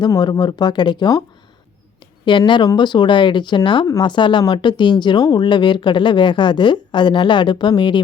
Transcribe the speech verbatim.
இது மொறுமொறுப்பாக கிடைக்கும். எண்ணெய் ரொம்ப சூடாகிடுச்சுன்னா மசாலா மட்டும் தீஞ்சிரும், உள்ள வேர்க்கடலை வேகாது. அதனால் அடுப்பை மீடியம்